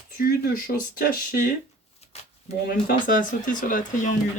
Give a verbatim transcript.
tue de choses cachées. Bon, en même temps, ça va sauter sur la triangulaire.